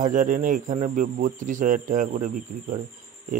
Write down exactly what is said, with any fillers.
হাজার এনে এখানে বত্রিশ হাজার টাকা করে বিক্রি করে।